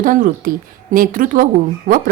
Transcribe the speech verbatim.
वृत्ती, नेतृत्व गुण व